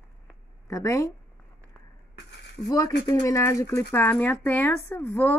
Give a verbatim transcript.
Tá bem? Vou aqui terminar de clipar a minha peça, vou